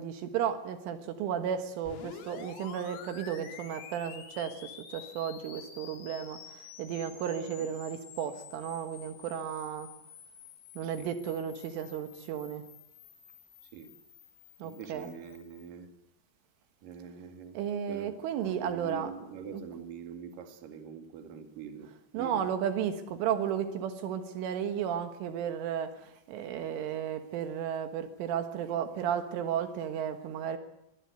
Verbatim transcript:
dici però nel senso tu adesso, questo, mi sembra di aver capito che insomma è appena successo, è successo oggi questo problema e devi ancora ricevere una risposta, no? Quindi ancora non è detto che non ci sia soluzione. Sì, invece ok. eh, E però quindi allora, la cosa non mi, non mi fa stare comunque tranquillo. no, Dimmi. lo capisco, però quello che ti posso consigliare io anche per, eh, per, per- per altre, co- per altre volte che, che magari